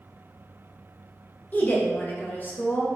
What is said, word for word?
He didn't want to go to school.